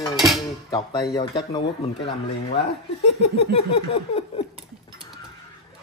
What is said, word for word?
Chọc tay vô chắc nó quất mình cái đầm liền quá.